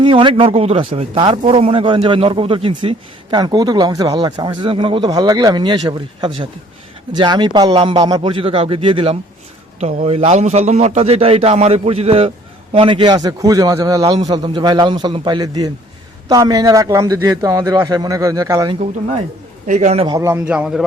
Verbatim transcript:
অনেক নরকবুতর আছে ভাই, তারপরও মনে করেন যে ভাই নরকবুতর কিনছি কারণ কবুতরগুলো আমার কাছে ভালো লাগছে। আমার কাছে কোনো কবুতর ভালো লাগলে আমি নিয়ে এসে পড়ি সাথে সাথে, যে আমি পারলাম বা আমার পরিচিত কাউকে দিয়ে দিলাম। তো ওই লাল মুসালদম নটটা যেটা, এটা আমার ওই পরিচিত অনেকে আছে খুঁজে মাঝে মাঝে লাল মুসালদম, যে ভাই লাল মুসালদম পাইলে দিন। তো আমি এনে রাখলাম, যে যেহেতু আমাদের বাসায় মনে করেন যে কালারিং কবুতর নাই, এই কারণে ভাবলাম যে আমাদের